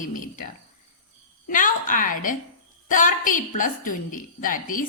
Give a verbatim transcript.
centimeter. Now add thirty plus twenty, that is